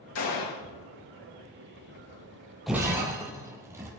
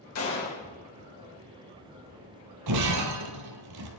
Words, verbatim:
(no speech)